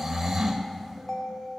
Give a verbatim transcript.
(no speech)